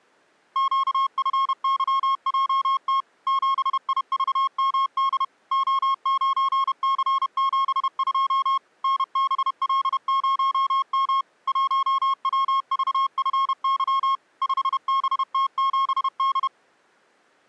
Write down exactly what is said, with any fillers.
(no speech)